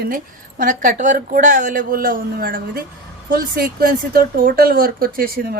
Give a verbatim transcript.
మనకు cut work కూడా అవైలబుల్లో ఉంది మేడం. ఇది ఫుల్ సీక్వెన్సీతో టోటల్ వర్క్ వచ్చేసింది మేడం.